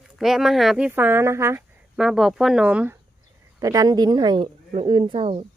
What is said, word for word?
แวะมาหาพี่ฟ้านะคะมาบอกพ่อหนอมไปดันดินให้มื้ออื่นเช้า